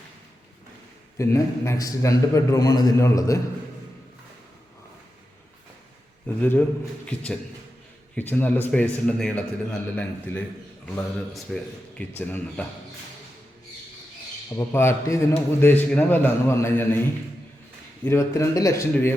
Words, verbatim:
പിന്നെ നെക്സ്റ്റ് രണ്ട് ബെഡ്റൂമാണ് ഇതിലുള്ളത്. ഇതൊരു കിച്ചൺ. കിച്ചൺ നല്ല സ്പേസ് ഉണ്ട്, നീളത്തിൽ നല്ല ലെങ്ത്തിൽ ഉള്ള ഒരു സ്പേ കിച്ചണുണ്ട് കേട്ടോ. അപ്പോൾ പാർട്ടി ഇതിന് ഉദ്ദേശിക്കുന്ന വില എന്ന് പറഞ്ഞു കഴിഞ്ഞാൽ ഇരുപത്തിരണ്ട് ലക്ഷം രൂപ